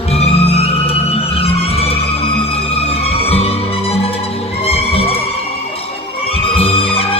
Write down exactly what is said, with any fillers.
(no speech)